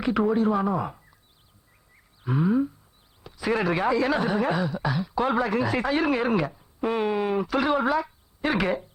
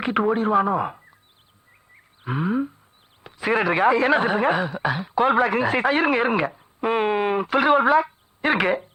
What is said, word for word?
கிட்டு ஓடிடுவானோ? Cigarette இருக்கா? என்ன சொல்லுங்க? கோல் பிளாக் இருங்க இருங்க. ஃபில்டர் கோல் பிளாக் இருக்கு.